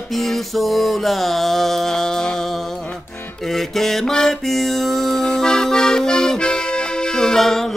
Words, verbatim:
più sola e che mai più la